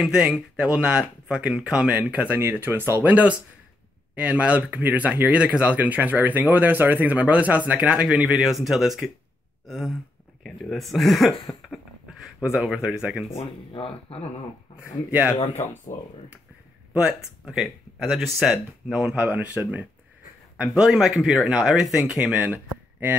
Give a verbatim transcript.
thing that will not fucking come in because I need it to install Windows. And my other computer's not here either because I was going to transfer everything over there, so everything's at my brother's house, and I cannot make any videos until this... Uh, I can't do this. Was that over thirty seconds? twenty, uh, I don't know. I'm, yeah. I'm counting slower. But, okay, as I just said, no one probably understood me. I'm building my computer, and now everything came in.